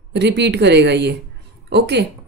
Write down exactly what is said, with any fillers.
Repeat करेगा ये। Okay,